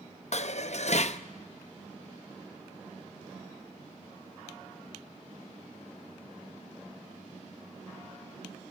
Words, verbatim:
(no speech)